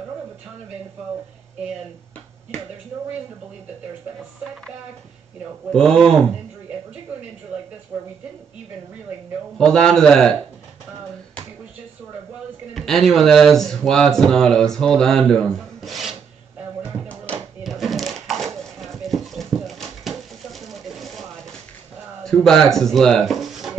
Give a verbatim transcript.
I don't have a ton of info, and you know, there's no reason to believe that there's been a setback. You know, with Boom. an injury, and particularly an injury like this, where we didn't even really know. Hold on to that. Um, it was just sort of, well, he's going to. Anyone that has Watson autos, hold on to him. Um, we're not going to really, you know, have it happen. It's just, uh, it's something with the squad. Um, Two boxes left.